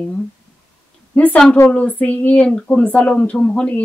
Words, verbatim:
Nu sang tholu si in kum salom thum hon